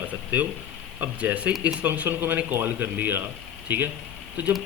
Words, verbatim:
सकते हो। अब जैसे ही इस फंक्शन को मैंने कॉल कर लिया, ठीक है, तो जब